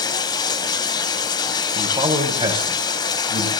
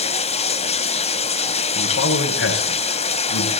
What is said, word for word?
You follow the path with